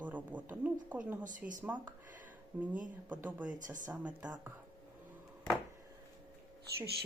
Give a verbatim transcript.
роботу. Ну, в кожного свій смак. Мені подобається саме так. Що ще?